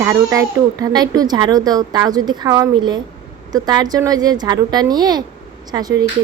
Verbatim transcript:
ঝাড়ুটা একটু উঠান, একটু ঝাড়ু দাও, তাও যদি খাওয়া মিলে। তো তার জন্য যে ঝাড়ুটা নিয়ে শাশুড়িকে